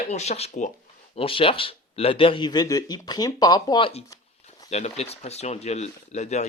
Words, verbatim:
On cherche quoi? On cherche la dérivée de i' par rapport à i. Là, on a l'expression de la dérivée.